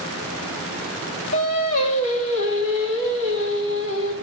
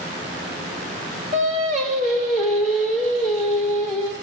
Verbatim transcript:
(no speech)